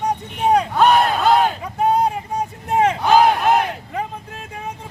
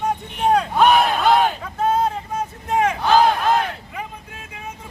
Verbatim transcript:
एकनाथ शिंदे हाय हाय गद्दार एकनाथ शिंदे हाय हाय गृहमंत्री देवेंद्र